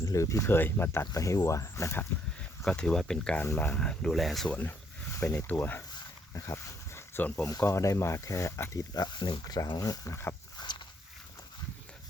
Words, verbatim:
หรือพี่เคยมาตัดไปให้วัวนะครับก็ถือว่าเป็นการมาดูแลสวนไปในตัวนะครับส่วนผมก็ได้มาแค่อาทิตย์ละหนึ่งครั้งนะครับ